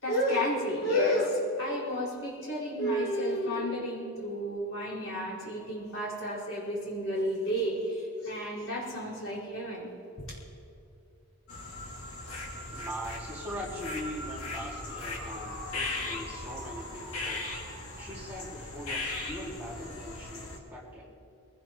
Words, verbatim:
Tuscany, yes. I was picturing myself wandering through vineyards, eating pastas every single day, and that sounds like heaven. My sister actually went last year and cooked me so many good food. She said the food was even better than she expected.